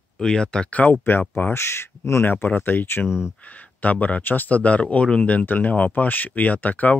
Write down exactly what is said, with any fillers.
îi atacau pe apași, nu neapărat aici în tabăra aceasta, dar oriunde întâlneau apași, îi atacau